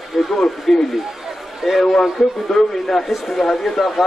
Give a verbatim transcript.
يقول في جميلي وأن كل قدومنا حسب هذه